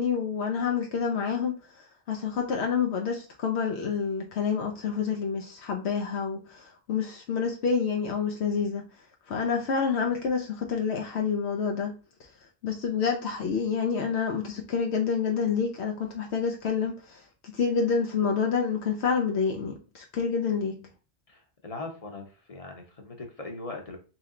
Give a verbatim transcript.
وأنا هاعمل كده معاهم عشان خاطر أنا ما باقدرش أتقبّل الكلام أو التصرفات اللي مش حاباها و ومش مناسباني يعني أو مش لذيذة، فأنا فعلًا هاعمل كده عشان خاطر ألاقي حل للموضوع ده. بس بجد حقيقي يعني أنا متشكرة جدًا، جدًا ليك، أنا كنت محتاجة أتكلم كتير جدًا في الموضوع ده لإنه كان فعلًا مضايقني، متشكرة جدًا ليك. العفو، أنا في يعني في خدمتِك في أي وقت.